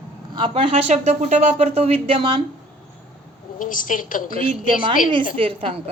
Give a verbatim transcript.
आपण हा शब्द कुठे वापरतो? विद्यमान वीस तीर्थंकर. विद्यमान वीस तीर्थंकर.